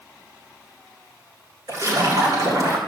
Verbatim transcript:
(no speech)